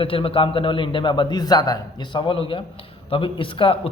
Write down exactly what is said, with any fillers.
में काम करने वाले इंडिया में आबादी ज़्यादा है, ये सवाल हो गया। तो अभी इसका